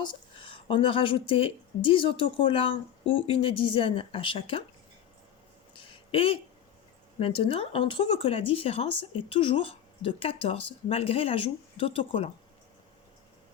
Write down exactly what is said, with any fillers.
On a rajouté dix autocollants ou une dizaine à chacun. Et maintenant, on trouve que la différence est toujours de quatorze malgré l'ajout d'autocollants.